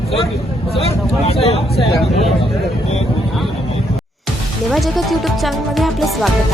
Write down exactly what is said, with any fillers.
नेवा जगत यूट्यूब चॅनलमध्ये आपले स्वागत आहे.